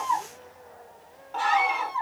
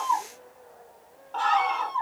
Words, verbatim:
(no speech)